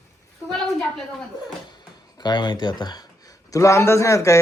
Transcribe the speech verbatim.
तुम्हाला म्हणजे आपल्या दोघांना काय माहिती आता तुला अंदाज नाही काय